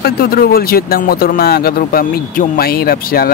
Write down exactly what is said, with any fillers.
Pagtutroubleshoot ng motor mga katrupa, medyo mahirap siya.